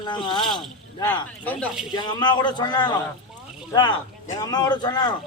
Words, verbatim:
எங்க அம்மா கூட சொன்னாங்க எங்க அம்மா கூட சொன்னாங்க